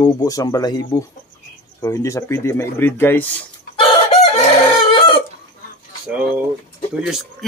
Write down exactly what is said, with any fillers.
Ubos ang balahibo. So hindi sa pwede ma-breed guys. Uh, so two years